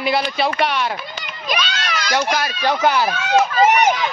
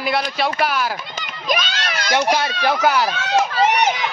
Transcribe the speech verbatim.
निकालो चौकार चौकार चौकार